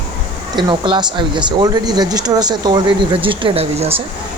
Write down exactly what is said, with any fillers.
તેનો ક્લાસ આવી જશે. ઓલરેડી રજિસ્ટર હશે તો ઓલરેડી રજિસ્ટર્ડ આવી જશે.